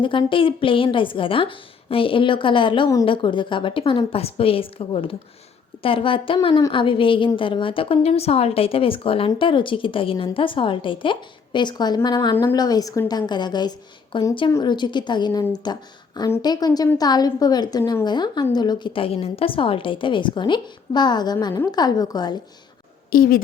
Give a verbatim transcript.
ఎందుకంటే ఇది plain rice కదా, ఎల్లో కలర్లో ఉండకూడదు కాబట్టి మనం పసుపు వేసుకోకూడదు. తర్వాత మనం అవి వేగిన తర్వాత కొంచెం సాల్ట్ అయితే వేసుకోవాలి, అంటే రుచికి తగినంత సాల్ట్ అయితే వేసుకోవాలి. మనం అన్నంలో వేసుకుంటాం కదా గైస్, కొంచెం రుచికి తగినంత, అంటే కొంచెం తాలింపు పెడుతున్నాం కదా అందులోకి తగినంత సాల్ట్ అయితే వేసుకొని బాగా మనం కలుపుకోవాలి. ఈ విధంగా